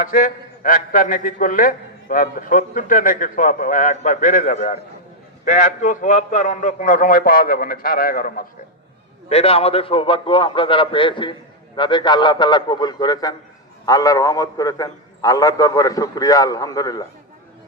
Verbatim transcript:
আছে একটা নেকি করলে সত্তরটা নেকি সওয়াব একবার বেড়ে যাবে আর কি। এত সওয়াব তো আর অন্য কোনো সময় পাওয়া যাবে না সারা এগারো মাসে। এটা আমাদের সৌভাগ্য, আমরা যারা পেয়েছি, যাদেরকে আল্লাহ তাআলা কবুল করেছেন, আল্লাহ রহমত করেছেন, আল্লাহর দরবারে শুকরিয়া, আলহামদুলিল্লাহ।